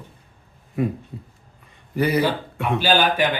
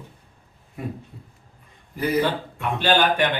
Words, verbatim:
आपल्याला त्या